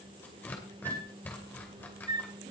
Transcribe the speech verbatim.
(no speech)